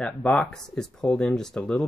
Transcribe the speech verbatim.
that box is pulled in just a little